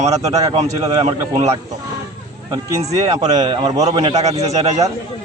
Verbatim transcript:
আমার এত টাকা কম ছিল, আমার একটা ফোন লাগতো, কিনছি। তারপরে আমার বড় বোনের টাকা দিয়েছে চার হাজার,